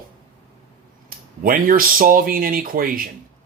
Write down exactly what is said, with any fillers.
When you're solving an equation,